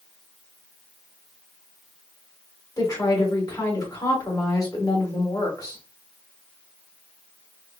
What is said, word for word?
They tried every kind of compromise, but none of them works.